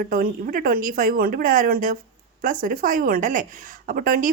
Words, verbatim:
Twenty ഇവിടെ twenty five ഉണ്ട്, ഇവിടെ ആരുണ്ട് പ്ലസ് ഒരു ഫൈവ് ഉണ്ട് അല്ലേ. അപ്പോൾ ട്വൻറ്റി